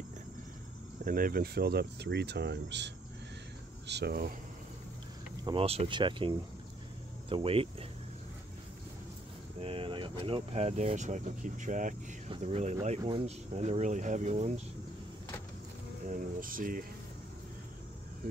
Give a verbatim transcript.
and they've been filled up three times. So I'm also checking the weight, and I got my notepad there so I can keep track of the really light ones and the really heavy ones, and we'll see